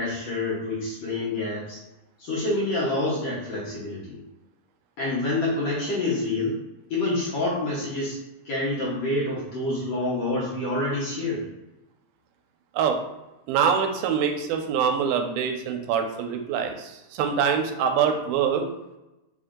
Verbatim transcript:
pressure to explain gaps. Social media allows that flexibility. And when the connection is real, even short messages carry the weight of those long hours we already shared. Oh, now it's a mix of normal updates and thoughtful replies. Sometimes about work,